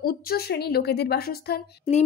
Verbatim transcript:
উচ্চ শ্রেণীর লোকেদের বাসস্থান।